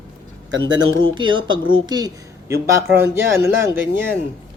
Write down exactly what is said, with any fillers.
Ganda ng rookie, oh. Pag rookie, yung background niya, ano lang, ganyan.